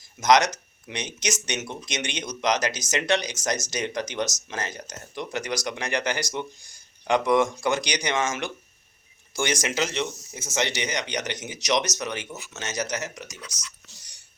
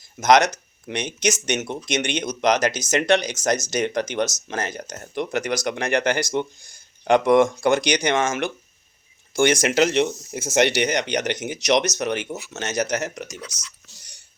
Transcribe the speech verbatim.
भारत में किस दिन को केंद्रीय उत्पाद that is central excise day प्रतिवर्ष मनाया जाता है? तो प्रतिवर्ष कब मनाया जाता है, इसको आप कवर किए थे वहाँ हम लोग। तो ये सेंट्रल जो एक्सरसाइज डे है आप याद रखेंगे, चौबीस फरवरी को मनाया जाता है प्रतिवर्ष।